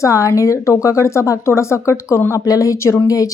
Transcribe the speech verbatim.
चा आणि टोकाकडचा भाग थोडासा कट करून आपल्याला हे चिरून घ्यायचे